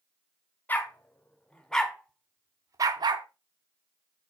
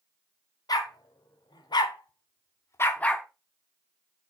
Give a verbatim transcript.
(no speech)